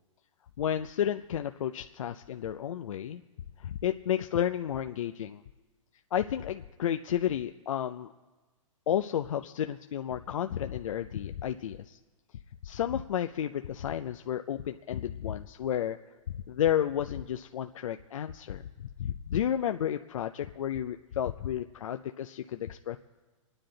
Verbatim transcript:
When students can approach tasks in their own way, it makes learning more engaging. I think uh, creativity um, also helps students feel more confident in their ide- ideas. Some of my favorite assignments were open-ended ones where there wasn't just one correct answer. Do you remember a project where you re- felt really proud because you could express